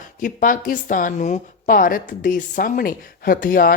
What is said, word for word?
ਕਿ ਪਾਕਿਸਤਾਨ ਨੂੰ ਭਾਰਤ ਦੇ ਸਾਹਮਣੇ ਹਥਿਆਰ